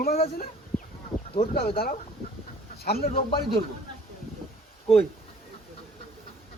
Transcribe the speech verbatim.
মাছ আছে না ধরতে হবে, দাঁড়াও সামনে রোববারই ধরবো। কই